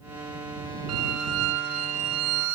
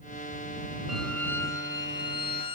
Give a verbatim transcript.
(no speech)